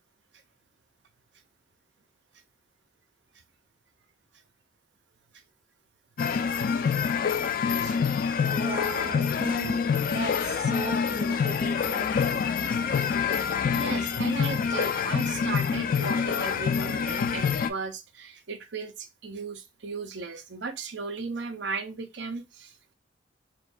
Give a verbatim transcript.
Yes, when I did, I started calling everyone. At first, it feels use, useless, but slowly my mind became